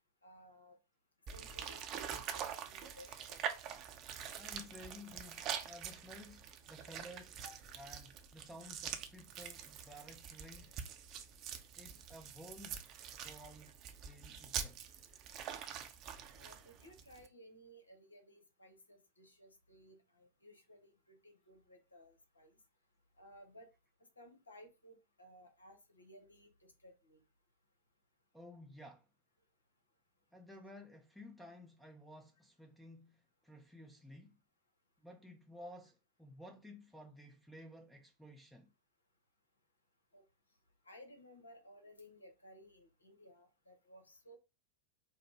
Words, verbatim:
I'm playing with uh, the smells, the colors, and the sounds of people interacting. It's a whole world in itself. Uh, did you try any uh, really spices dishes there? I'm usually pretty good with uh, spice, uh, but some Thai food uh, has really tested me. Oh, yeah. And there were a few times I was sweating profusely, but it was worth it for the flavor explosion. Oh, I remember ordering a curry in India that was so